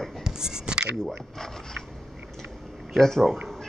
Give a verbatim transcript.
Tell you what, Jethro,